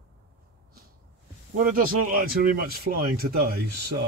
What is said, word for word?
Well, it doesn't look like there's going to be much flying today, so